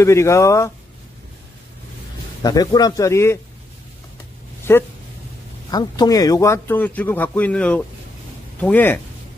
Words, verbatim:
베리가 자, 백 그램짜리 셋, 한 통에, 요거 한 통에 지금 갖고 있는 요 통에